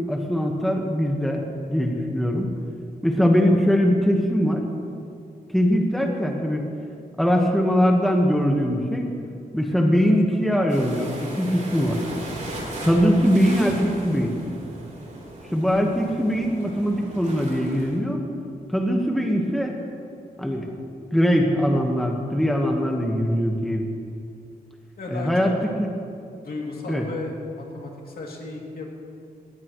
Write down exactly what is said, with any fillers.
asıl anahtar bizde diye düşünüyorum. Mesela benim şöyle bir keşfim var. Keşif derken tabii araştırmalardan gördüğüm şey, mesela beyin ikiye ayrılıyor. İki kısmı var. Kadınsı beyin, erkeksi beyin. İşte bu erkeksi beyin matematik konuları diye ilgileniyor. Kadınsı beyin ise hani grey alanlar, gri alanlarla ilgileniyor diyelim. Evet, e, hayattaki duygusal evet. ve matematiksel şeyi